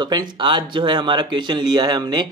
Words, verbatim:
तो फ्रेंड्स आज जो है हमारा क्वेश्चन लिया है हमने